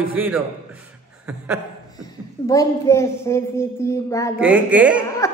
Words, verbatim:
Giro. Vuelve a ser de ti, ¿Qué, qué?